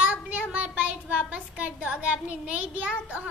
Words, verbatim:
आपने हमारा प्राइस वापस कर दो। अगर आपने नहीं दिया तो हम